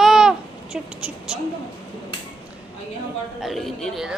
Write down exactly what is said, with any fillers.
चुट चुट